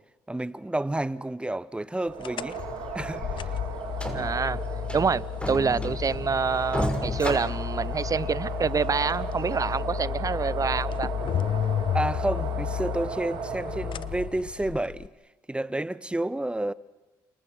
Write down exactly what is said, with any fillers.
và mình cũng đồng hành cùng, kiểu, tuổi thơ của mình ấy. À, đúng rồi, tôi là tôi xem, ơ, ngày xưa là mình hay xem trên hát tê vê ba á, không biết là ông có xem trên hát tê vê ba hông ta? À, không, ngày xưa tôi trên xem trên vê tê xê bảy, thì đợt đấy nó chiếu, ơ